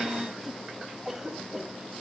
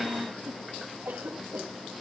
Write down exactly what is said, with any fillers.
(no speech)